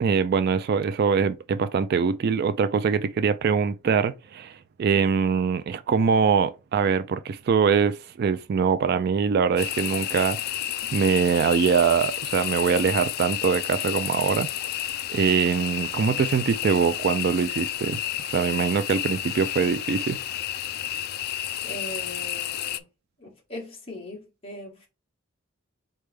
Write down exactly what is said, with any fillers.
Eh, bueno, eso, eso es, es bastante útil. Otra cosa que te quería preguntar em, es cómo, a ver, porque esto es, es nuevo para mí, la verdad es que nunca me había, o sea, me voy a alejar tanto de casa como ahora. Em, ¿cómo te sentiste vos cuando lo hiciste? O sea, me imagino que al principio fue difícil. Eh, eh, sí, eh,